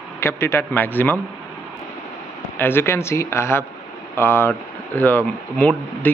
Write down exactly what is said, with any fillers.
kept it at maximum. As you can see, I have uh, uh, moved the